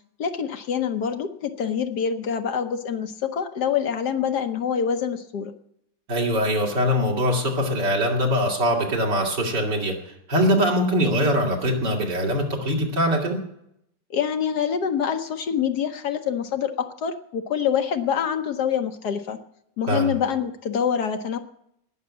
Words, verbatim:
لكن أحيانًا برضه التغيير بيرجع بقى جزء من الثقة لو الإعلام بدأ إن هو يوازن الصورة. أيوه، أيوه، فعلًا موضوع الثقة في الإعلام ده بقى صعب كده مع السوشيال ميديا، هل ده بقى ممكن يغيّر علاقتنا بالإعلام التقليدي بتاعنا كده؟ يعني غالبًا بقى السوشيال ميديا خلت المصادر أكتر وكل واحد بقى عنده زاوية مختلفة، مهم فعلًا. بقى إنك تدور على تنوع